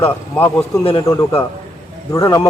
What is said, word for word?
మాకు వస్తుంది అనేటువంటి ఒక దృఢ నమ్మకం